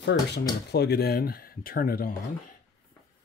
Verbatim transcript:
First, I'm going to plug it in and turn it on.